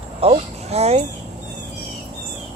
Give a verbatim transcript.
Okay.